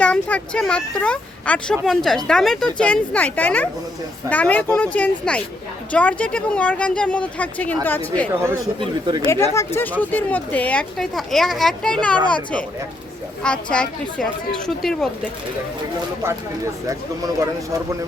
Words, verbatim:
দাম থাকছে মাত্র আটশো পঞ্চাশ। দামের তো চেঞ্জ নাই তাই না? দামের কোনো চেঞ্জ নাই। জর্জেট এবং অর্গানজার মধ্যে থাকছে কিন্তু আজকে এটা থাকছে সুতির মধ্যে। একটাই একটাই না আরো আছে? আচ্ছা এক পিসে আছে সুতির মধ্যে।